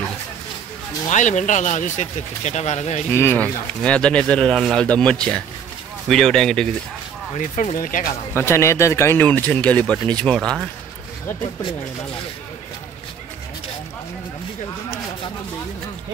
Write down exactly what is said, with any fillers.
வாயில் மென்றாலாம் அது சேர்த்து கேட்டால் வேறு எதாவது அடிக்கலாம். அதான் நேற்று நாலு நாள் தம் அடிச்சேன் வீடியோ கூட என்கிட்ட இருக்குது. அவன் ஹெட்ஃபோன் பண்ணி கேட்காதான் மச்சான் நேற்று அது கைண்டு உண்டுச்சுன்னு கேள்விப்பட்டேன். நிஜமாடா அதான் ட்ரிப் பண்ணுவாங்க.